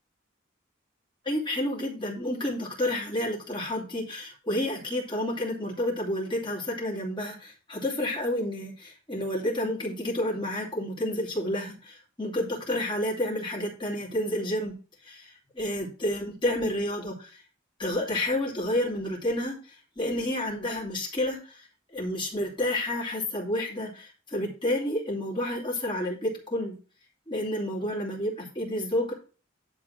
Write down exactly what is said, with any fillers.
طيب حلو جدًا، ممكن تقترح عليها الاقتراحات دي، وهي أكيد طالما كانت مرتبطة بوالدتها وساكنة جنبها، هتفرح أوي إن إن والدتها ممكن تيجي تقعد معاكم وتنزل شغلها، ممكن تقترح عليها تعمل حاجات تانية، تنزل gym آآ ت تعمل رياضة، تغ تحاول تغيّر من روتينها، لإن هي عندها مشكلة، مش مرتاحة، حاسة بوحدة، فبالتالي الموضوع هيأثّر على البيت كلّه، لإن الموضوع لمّا بيبقى في إيد الزوج